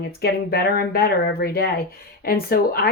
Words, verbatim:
It's getting better and better every day. And so I